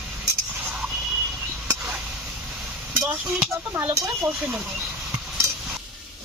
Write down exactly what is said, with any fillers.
দশ মিনিট মতো ভালো করে কষে নেব।